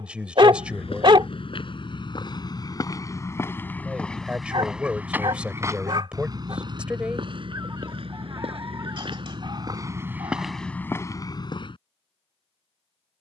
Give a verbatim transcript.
Let's use gesture here. No actual words are of secondary importance. Yesterday.